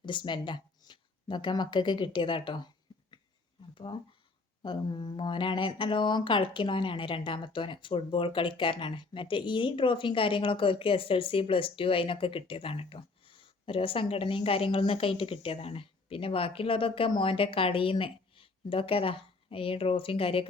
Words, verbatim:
ഒരു സ്മെല്ലാണ്. ഇതൊക്കെ മക്കൾക്ക് കിട്ടിയതാട്ടോ. അപ്പോൾ മോനാണ് നല്ലോണം കളിക്കണവനാണ്, രണ്ടാമത്തോന് ഫുട്ബോൾ കളിക്കാരനാണ്. മറ്റേ ഈ ട്രോഫിയും കാര്യങ്ങളൊക്കെ അവർക്ക് S L C plus two അതിനൊക്കെ കിട്ടിയതാണ് കേട്ടോ. ഓരോ സംഘടനയും കാര്യങ്ങളൊക്കെ ആയിട്ട് കിട്ടിയതാണ്. പിന്നെ ബാക്കിയുള്ളതൊക്കെ മോൻ്റെ കളിയിൽ നിന്ന് ഇതൊക്കെ അതാ ഈ ട്രോഫിയും കാര്യമൊക്കെ